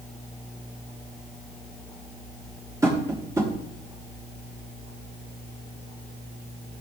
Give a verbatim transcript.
(no speech)